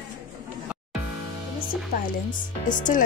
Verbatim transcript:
Domestic violence is still